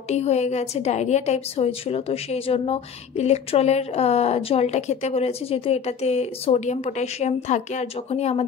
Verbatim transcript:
হয়ে গেছে, diarrhoea types হয়েছিল, তো সেই জন্য ইলেকট্রলের জলটা খেতে বলেছে, যেহেতু এটাতে সোডিয়াম পটাশিয়াম থাকে। আর যখনই আমাদের